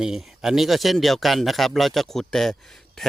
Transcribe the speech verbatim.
นี่อันนี้ก็เช่นเดียวกันนะครับเราจะขุดแต่